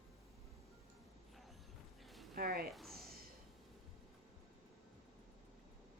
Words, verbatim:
Alright.